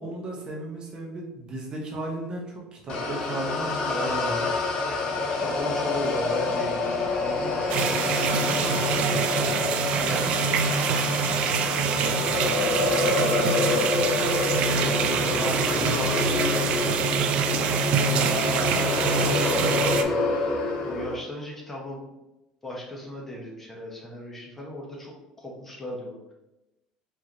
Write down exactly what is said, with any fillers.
Onu da sevmemin sebebi dizdeki halinden çok kitaptaki halinden çok beğenmedim. Kitapta hoş oluyor, bayağı iyi. O Yaşlanınca kitabı başkasına devretmiş herhalde senaryo işi falan. Orada çok kopmuşlar diyor.